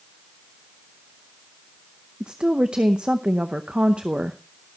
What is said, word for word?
It still retained something of her contour.